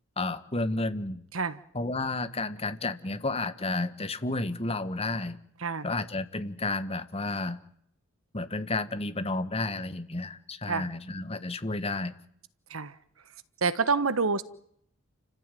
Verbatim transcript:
อ่า เปลืองเงิน ค่เพะ ราะว่าการ การจัดเงี้ย ก็อาจจะ จะช่วยทุเลาได้ ค่ก็ะ อาจจะเป็นการแบบว่า เหมือนเป็นการประนีประนอมได้ อะไรอย่างเงี้ย ใช่ ค่ะ ๆ ก็อาจจะช่วยได้ ค่ะ แต่ก็ต้องมาดู ส